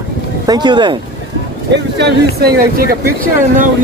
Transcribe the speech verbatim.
Thank you then. Every time he's saying like take a picture and now